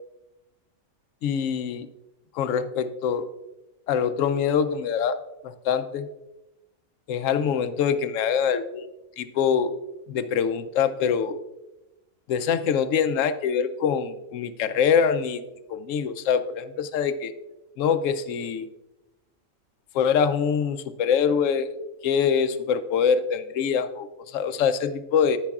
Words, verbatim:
Y con respecto al otro miedo que me da bastante, es al momento de que me hagan algún tipo de pregunta, pero de esas que no tienen nada que ver con, con mi carrera ni, ni conmigo. O sea, por ejemplo, esa de que no, que si fueras un superhéroe, ¿qué superpoder tendrías? O, o sea, o sea, ese tipo de,